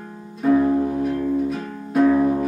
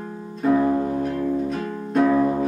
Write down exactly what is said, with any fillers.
(no speech)